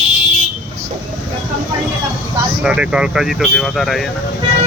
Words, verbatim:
ਸਾਡੇ ਕਾਲਕਾ ਜੀ ਤੋਂ ਸੇਵਾਦਾਰ ਆਏ ਹਨ।